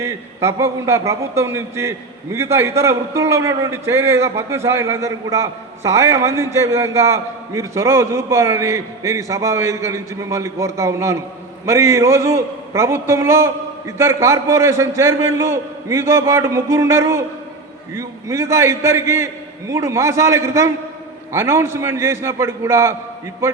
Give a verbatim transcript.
తప్పకుండా ప్రభుత్వం నుంచి మిగతా ఇతర వృత్తుల్లో ఉన్నటువంటి చేనేత పద్మశాలీలందరూ కూడా సహాయం అందించే విధంగా మీరు చొరవ చూపాలని నేను ఈ సభా వేదిక నుంచి మిమ్మల్ని కోరుతా ఉన్నాను. మరి ఈరోజు ప్రభుత్వంలో ఇద్దరు కార్పొరేషన్ చైర్మన్లు మీతో పాటు ముగ్గురున్నారు. మిగతా ఇద్దరికి మూడు మాసాల క్రితం అనౌన్స్మెంట్ చేసినప్పటికీ కూడా ఇప్పటి